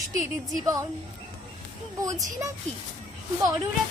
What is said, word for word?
কষ্টের জীবন বোঝে নাকি বড়রা